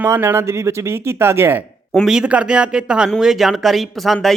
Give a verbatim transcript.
ਮਾਂ ਨੈਣਾ ਦੇਵੀ ਵਿੱਚ ਵੀ ਕੀਤਾ ਗਿਆ ਹੈ। ਉਮੀਦ ਕਰਦੇ ਹਾਂ ਕਿ ਤੁਹਾਨੂੰ ਇਹ ਜਾਣਕਾਰੀ ਪਸੰਦ ਆਈ